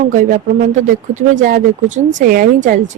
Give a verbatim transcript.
କହିବି, ଆପଣମାନେ ତ ଦେଖୁଥିବେ ଯାହା ଦେଖୁଛନ୍ତି ସେଇଆ ହିଁ ଚାଲିଛି।